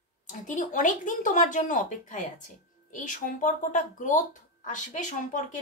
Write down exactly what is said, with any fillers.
তিনি অনেক দিন তোমার জন্য অপেক্ষায় আছে। এই সম্পর্কটা গ্রোথ আসবে, সম্পর্কের